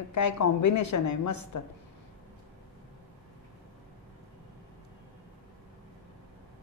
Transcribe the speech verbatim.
काय कॉम्बिनेशन आहे, मस्त.